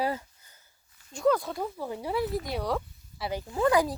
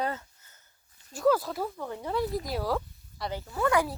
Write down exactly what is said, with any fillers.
Euh, du coup on se retrouve pour une nouvelle vidéo avec mon ami